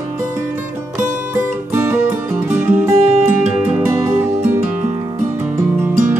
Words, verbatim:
(no speech)